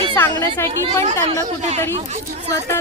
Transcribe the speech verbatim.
सांगण्यासाठी पण त्यांना कुठेतरी स्वतः